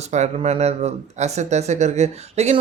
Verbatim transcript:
Spiderman है, ऐसे तैसे करके, लेकिन